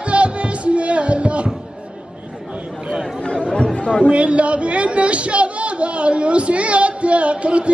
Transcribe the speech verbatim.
بسم الله ولا بين الشباب يصير تقرتي